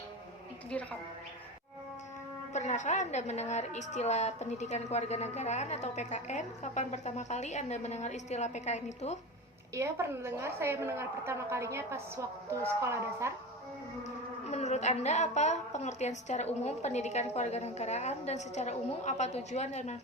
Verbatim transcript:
itu direkam. Pernahkah Anda mendengar istilah pendidikan kewarganegaraan atau P K N? Kapan pertama kali Anda mendengar istilah P K N itu? Iya, pernah dengar. Saya mendengar pertama kalinya pas waktu sekolah dasar. Menurut Anda, apa pengertian secara umum pendidikan kewarganegaraan dan secara umum apa tujuan dan